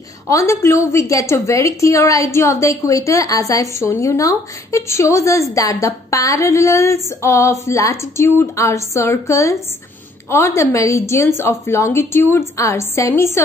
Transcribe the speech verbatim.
On the globe, we get a very clear idea of the equator as I've shown you now. It shows us that the parallels of latitude are circles or the meridians of longitudes are semicircles.